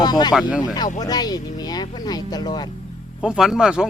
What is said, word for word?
พอปั่นยังเลยเอาบ่ได้นี่แหมเพิ่นให้ตลอดผมฝันมาสอง